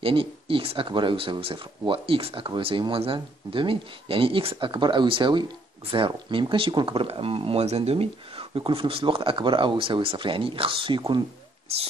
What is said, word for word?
يعني إكس أكبر أو يساوي صفر و إكس أكبر أو يساوي موان زان دوميل، يعني إكس أكبر أو يساوي زيرو. ما يمكنش يكون كبر موان زان دوميل ويكون في نفس الوقت أكبر أو يساوي صفر، يعني خصو يكون